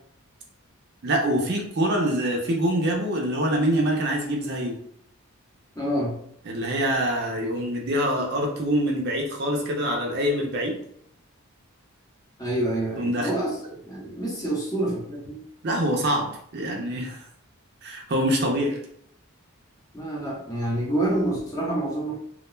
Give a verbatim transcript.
لا وفي الكوره اللي زي- في جون جابه اللي هو لامين يامال كان عايز يجيب زيه، اه. اللي هي يقوم مديها ار اتنين من بعيد خالص كده على القايم البعيد، ايوه ايوه تقوم ايوه، هو داخل. أص- يعني ميسي اسطوره في الحاجات دي. لا هو صعب يعني، هو مش طبيعي. لا لا، يعني جوانه الصراحه معظمها